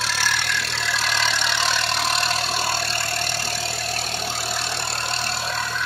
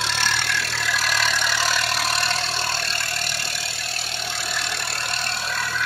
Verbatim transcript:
(no speech)